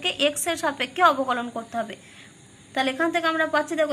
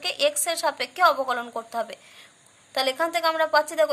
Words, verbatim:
X एर सापेक्षे अवकलन करते हबे। তাহলে এখান থেকে আমরা পাচ্ছি দেখো